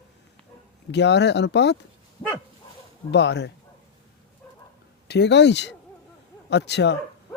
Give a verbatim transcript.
ग्यारह अनुपात बारह। ठीक है। अच्छा